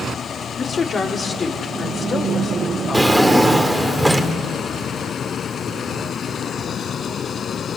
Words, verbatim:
Mister Jarvis stooped, and still listening.